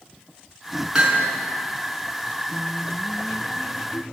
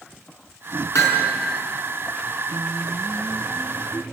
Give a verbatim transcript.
(no speech)